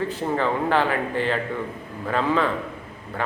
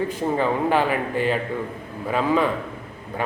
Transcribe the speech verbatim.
సుభిక్షంగా ఉండాలంటే అటు బ్రహ్మ